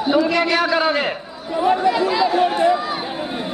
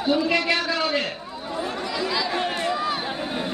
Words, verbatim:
तुम क्या क्या करोगे?